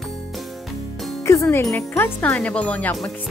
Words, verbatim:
Kızın eline kaç tane balon yapmak istiyorsun?